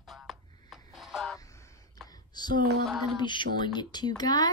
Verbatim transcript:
So I'm going to be showing it to you guys.